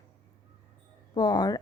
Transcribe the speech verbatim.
পর